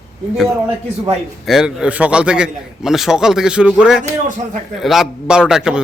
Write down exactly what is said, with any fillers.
অনেক কিছু ভাই এর সকাল থেকে মানে সকাল থেকে শুরু করে রাত বারোটা একটা